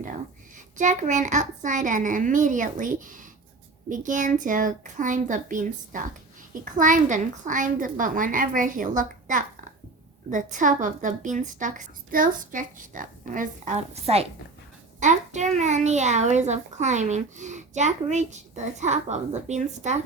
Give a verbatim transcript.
window. Jack ran outside and immediately began to climb the beanstalk. He climbed and climbed, but whenever he looked up, the top of the beanstalk still stretched up and was out of sight. After many hours of climbing, Jack reached the top of the beanstalk